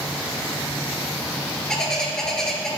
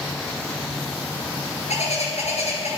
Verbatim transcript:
(no speech)